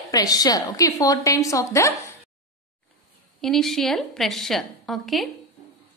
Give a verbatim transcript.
pressure. Okay, four times of the initial pressure. Okay.